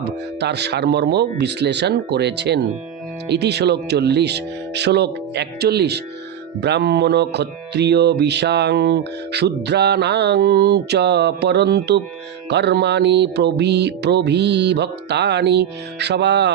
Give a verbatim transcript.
তার সারমর্ম বিশ্লেষণ করেছেন। ইতি শ্লোক চল্লিশ। শ্লোক একচল্লিশ। ব্রাহ্মণ ক্ষত্রিয় বিশাং শূদ্রানাং চ পরন্তু কর্মাণি প্রভি প্রভিভক্তানি সবা